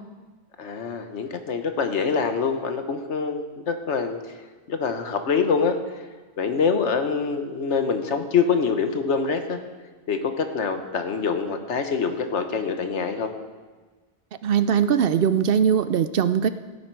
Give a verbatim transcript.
À, những cách này rất là dễ làm luôn và nó cũng, rất là rất là hợp lý luôn á. Vậy nếu ở nơi mình sống chưa có nhiều điểm thu gom rác á, thì có cách nào tận dụng hoặc tái sử dụng các loại chai nhựa tại nhà hay không? Bạn hoàn toàn có thể dùng chai nhựa để trồng cây